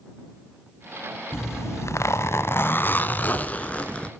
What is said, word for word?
(no speech)